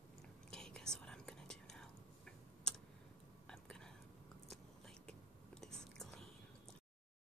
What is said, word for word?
Okay, guess what I'm gonna do now? I'm gonna lick this clean.